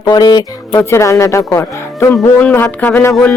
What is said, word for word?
পরে হচ্ছে রান্নাটা কর। তো বোন ভাত খাবে না বললে